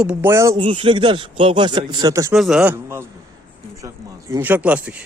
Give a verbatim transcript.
Bu bayağı uzun süre gider. Kolay kolay sertleşmez de ha. Yumuşak malzeme. Yumuşak lastik.